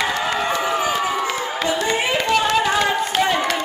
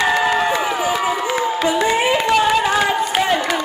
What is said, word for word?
Believe